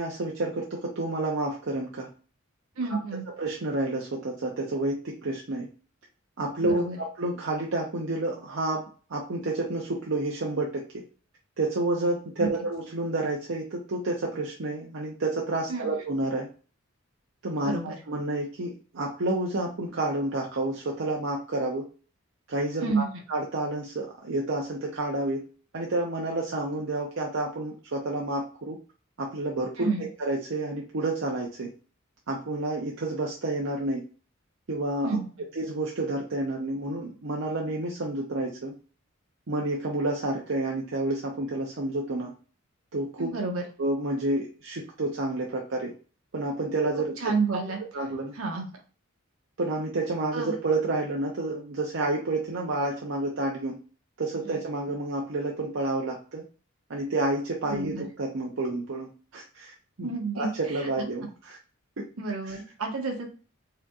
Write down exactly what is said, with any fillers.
असा विचार करतो का तो मला माफ करेल का? हं, हा हं. त्याचा प्रश्न राहिला स्वतःचा, त्याचा वैयक्तिक प्रश्न आहे. आपलं वजन बरोबर. आपलं खाली टाकून दिलं, हां, आपण त्याच्यातनं सुटलो हे शंभर टक्के त्याचं वजन त्याला जर अगदीच. उचलून धरायचं आहे, तर तो त्याचा प्रश्न आहे आणि त्याचा त्रास हं, त्यालाच हं. होणार आहे. तर माझं बरोबर. असं म्हणणं आहे, की आपलं ओझं आपण काढून टाकावं, स्वतःला माफ करावं. काही जर हं, मार्ग हं. काढता आलं अस येत असेल तर काढावे आणि त्या मनाला सांगून द्यावं, की आता आपण स्वतःला माफ करू. आपल्याला भरपूर हं, काही हं. करायचंय आणि पुढे चालायचंय. आपल्याला इथंच बसता येणार नाही किंवा हं, हं. तीच गोष्ट धरता येणार नाही. म्हणून मनाला नेहमी समजत राहायचं. मन एका मुलासारखं आहे आणि त्यावेळेस आपण त्याला समजवतो ना, तो खूप बरोबर. अ, म्हणजे शिकतो चांगल्या प्रकारे. पण आपण त्याला खूप जर छान बोललात. लागलं हां. पण आम्ही त्याच्या मागे जर अ पळत राहिलो ना, तर जसे आई पळते ना बाळाच्या मागे ताट घेऊन, तसं हं. त्याच्या मागे मग आपल्याला पण पळावं लागतं आणि ते आईचे पायही बरोबर. दुखतात मग पळून-पळून. अगदीच. अशातला भाग आहे आता मग. बरोबर. आता जसं